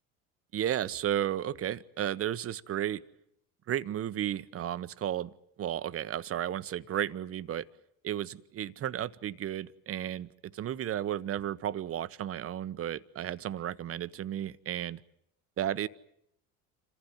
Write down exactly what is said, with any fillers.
Yeah, so okay, uh, there's this great great movie, um, it's called well, okay, I'm sorry, I wouldn't say great movie, but it was it turned out to be good, and it's a movie that I would have never probably watched on my own, but I had someone recommend it to me, and that is